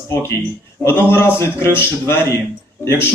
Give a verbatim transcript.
спокій. Одного разу, відкривши двері, якщо